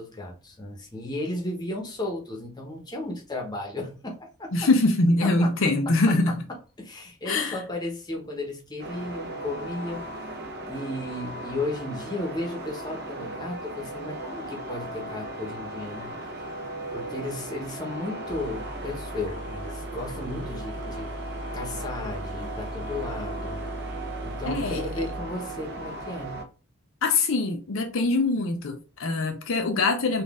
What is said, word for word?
os gatos, assim, e eles viviam soltos, então não tinha muito trabalho. Eu entendo. Eles só apareciam quando eles queriam, comiam, e, e hoje em dia eu vejo o pessoal tendo gato, eu penso, mas como que pode ter gato hoje em dia? Porque eles, eles são muito, penso eu, eles gostam muito de, de caçar, de ir pra todo lado. Então eu queria ver É, com você como é que é. assim, depende muito. Ah, porque o gato, ele é